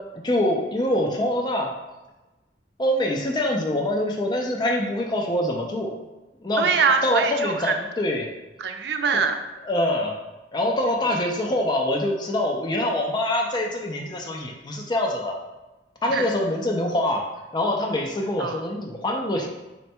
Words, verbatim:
就因为我从小到大，哦，每次这样子我妈都会说，但是她又不会告诉我怎么做。那对呀、啊，所以就很对，很郁闷啊。呃，然后到了大学之后吧，我就知道原来我妈在这个年纪的时候也不是这样子的。她那个时候能挣能花，然后她每次跟我说的，你怎么花那么多钱？